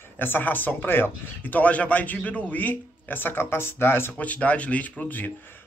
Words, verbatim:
essa ração para ela. Então ela já vai diminuir essa capacidade, essa quantidade de leite produzida.